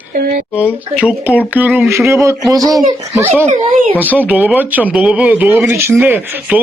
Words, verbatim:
Evet. Çok korkuyorum. Şuraya bak Masal. Masal. Masal dolabı açacağım. Dolabı dolabın içinde. Dolabı